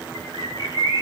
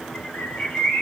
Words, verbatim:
(no speech)